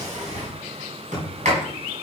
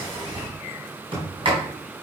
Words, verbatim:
(no speech)